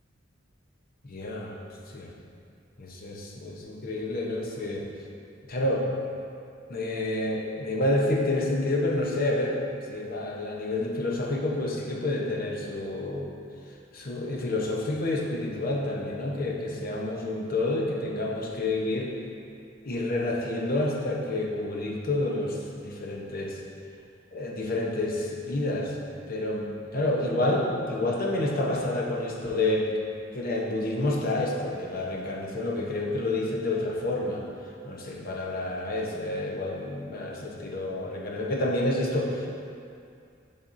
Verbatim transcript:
Sí, es, es, es increíble, ¿no? Es que, claro, me, me iba a decir tiene sentido, pero no sé, a ver, si va a nivel de filosófico, pues sí que puede tener su, su y filosófico y espiritual también, ¿no? Que, que seamos un todo y que tengamos que ir, ir renaciendo hasta que cubrir todos los diferentes eh, diferentes vidas. Pero claro, igual, igual también está basada con esto de que en el budismo está esto, de la reencarnación, lo que creo que lo dicen de otra forma. No sé qué palabra es, eh, igual, mm, a ese estilo reencarnación, que también es esto.